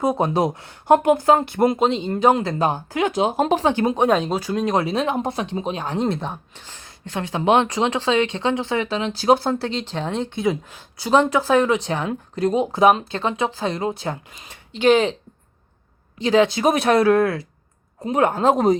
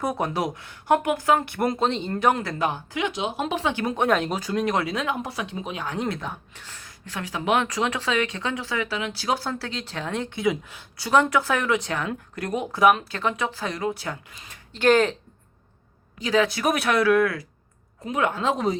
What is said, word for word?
투표권도 헌법상 기본권이 인정된다. 틀렸죠? 헌법상 기본권이 아니고 주민이 권리는 헌법상 기본권이 아닙니다. 삼십삼 번 주관적 사유, 객관적 사유에 따른 직업 선택의 제한의 기준. 주관적 사유로 제한, 그리고 그 다음 객관적 사유로 제한. 이게 이게 내가 직업의 자유를 공부를 안 하고